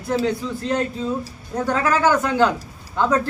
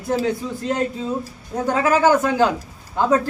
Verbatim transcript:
SMS, CITU, లేదా రకరకాల సంఘాలు. కాబట్టి